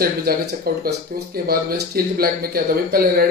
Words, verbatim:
Website पर जाकर checkout कर सकते हो। उसके बाद वेस्टहिल्स ब्लैक में क्या था भाई, पहले रेड